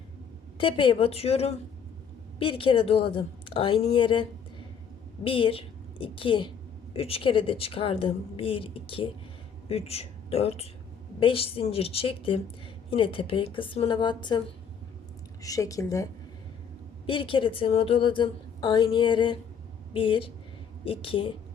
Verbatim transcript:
Tepeye batıyorum. Bir kere doladım aynı yere. bir, iki, üç kere de çıkardım. bir, iki, üç, dört, beş zincir çektim. Yine tepe kısmına battım. Şu şekilde. Bir kere tığıma doladım aynı yere. bir, iki,